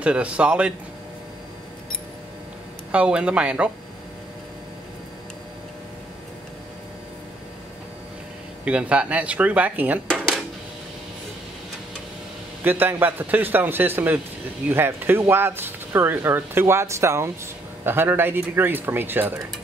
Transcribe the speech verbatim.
to the solid hole in the mandrel. You're going to tighten that screw back in. Good thing about the two-stone system is you have two wide screw or two wide stones, one hundred eighty degrees from each other.